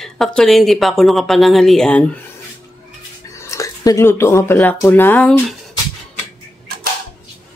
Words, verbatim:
Actually, hindi pa ako nakapananghalian. Nagluto nga pala ako ng